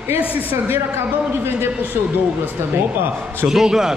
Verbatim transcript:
Esse sandeiro acabamos de vender pro seu Douglas também. Opa, seu Douglas.